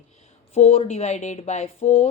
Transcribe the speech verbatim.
four divided by four